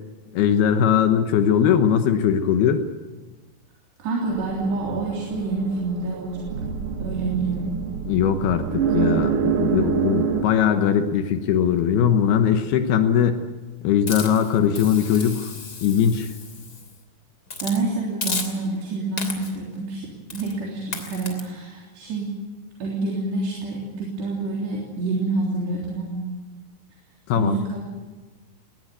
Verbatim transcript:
Ejderhanın çocuğu oluyor mu? Nasıl bir çocuk oluyor? Kanka galiba o işte yeni filmde olacak. Öyle biliyorum. Yok artık ya. Bu bayağı garip bir fikir olur biliyor musun? Hem eşek hem de ejderha karışımı bir çocuk. İlginç. Ben neyse bu zamanın filmden bahsettim. Ne karışık karar. Şey, önlerinde işte Victor böyle yemin hazırlıyor tamam mı? Tamam.